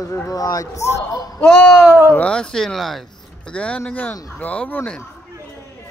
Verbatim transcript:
Lights. Whoa! Flashing lights. Again, again. Open it.